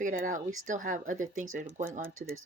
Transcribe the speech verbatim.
figure that out, we still have other things that are going on to this